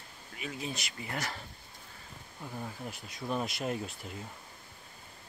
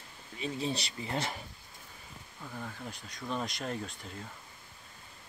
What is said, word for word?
İlginç bir yer. Bakın arkadaşlar şuradan aşağıya gösteriyor.